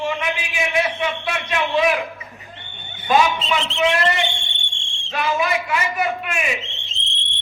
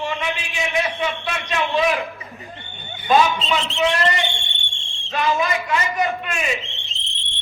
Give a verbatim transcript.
बी गेले सत्तरच्या वर. बाप म्हणतोय जावाय काय करतोय